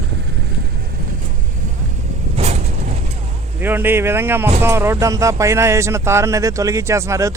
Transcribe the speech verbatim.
ఇదిగోండి ఈ విధంగా మొత్తం రోడ్డు అంతా పైన వేసిన తారు అనేది తొలగించేస్తున్నారు.